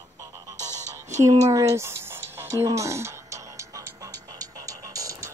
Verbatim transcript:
humorous humor.